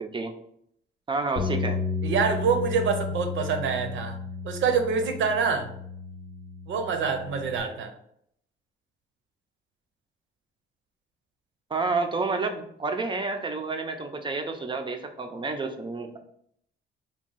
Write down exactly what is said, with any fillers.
क्योंकि हाँ हाँ उसी का है। यार वो मुझे बस बहुत पसंद आया था। उसका जो म्यूजिक था ना, वो मजा मजेदार था। हाँ तो मतलब और भी हैं यार तेलुगु गाने, में तुमको चाहिए तो सुझाव दे सकता हूँ तुम्हें जो सुन।